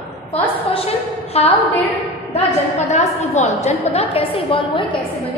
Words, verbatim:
First question, how did the Janapadas evolve, जनपदा कैसे evolve हुए, कैसे बने?